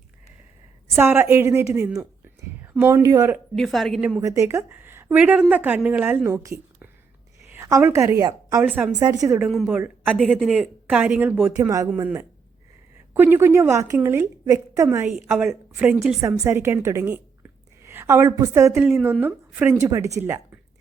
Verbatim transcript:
Sara എഴുന്നേറ്റ് നിന്നു. മോണ്ടിയോർ ഡ്യുഫാർഗിൻ്റെ മുഖത്തേക്ക് വിടർന്ന കണ്ണുകളാൽ നോക്കി. അവൾക്കറിയാം അവൾ സംസാരിച്ചു തുടങ്ങുമ്പോൾ അദ്ദേഹത്തിന് കാര്യങ്ങൾ ബോധ്യമാകുമെന്ന്. കുഞ്ഞു കുഞ്ഞു വാക്യങ്ങളിൽ വ്യക്തമായി അവൾ ഫ്രഞ്ചിൽ സംസാരിക്കാൻ തുടങ്ങി. അവൾ പുസ്തകത്തിൽ നിന്നൊന്നും ഫ്രഞ്ച് പഠിച്ചില്ല.